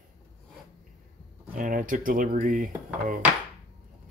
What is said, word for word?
And I took the liberty of